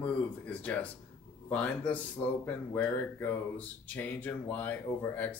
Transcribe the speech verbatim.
move is just find the slope and where it goes, change in y over x